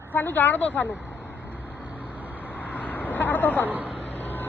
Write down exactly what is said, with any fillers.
ਸਾਨੂੰ ਜਾਣ ਦਿਓ, ਸਾਨੂੰ ਜਾਣ ਦਿਓ ਸਾਨੂੰ।